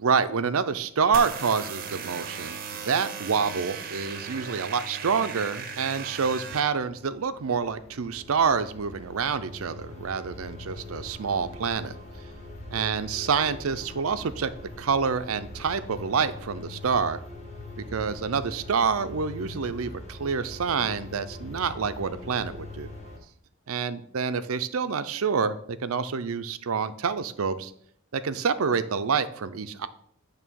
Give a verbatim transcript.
Right. When another star causes the motion, that wobble is usually a lot stronger and shows patterns that look more like two stars moving around each other rather than just a small planet. And scientists will also check the color and type of light from the star, because another star will usually leave a clear sign that's not like what a planet would do. And then, if they're still not sure, they can also use strong telescopes that can separate the light from each